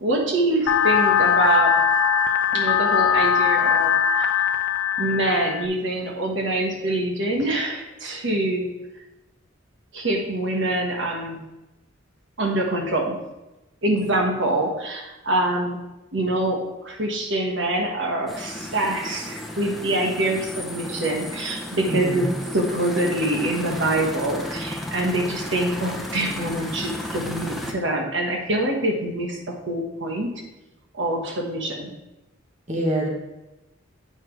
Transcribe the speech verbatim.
What do you think about, you know, the whole idea of men using organized religion to keep women um, under control? Example, um, you know, Christian men are obsessed with the idea of submission because it's supposedly in the Bible, and they just think that women should submit to them. And I feel like they've missed the whole point of submission. Yeah,